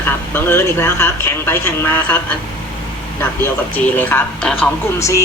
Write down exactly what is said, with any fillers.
ครับบังเอิญอีกแล้วครับแข่งไปแข่งมาครับอันดับเดียวกับจีนเลยครับแต่ของกลุ่ม C